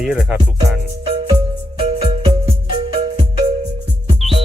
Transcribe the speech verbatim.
นี่เลยครับทุกท่าน